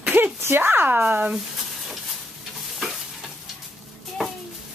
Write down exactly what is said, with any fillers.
Good job!